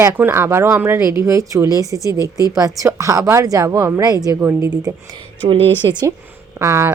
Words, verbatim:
এখন আবারও আমরা রেডি হয়ে চলে এসেছি, দেখতেই পাচ্ছ। আবার যাব আমরা এই যে গন্ডি দিতে চলে এসেছি। আর